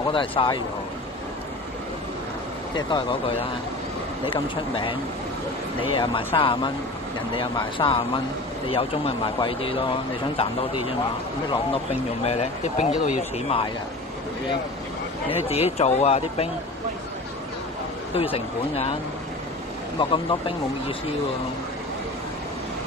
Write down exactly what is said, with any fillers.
我覺得係嘥咗，即係都係嗰句啦。你咁出名，你又賣三十蚊，人哋又賣三十蚊，你有中咪賣貴啲咯。你想賺多啲啫嘛。咁你落咁多冰做咩咧？啲冰嗰度要錢賣㗎，你你自己做啊，啲冰都要成本㗎。落咁多冰冇意思喎。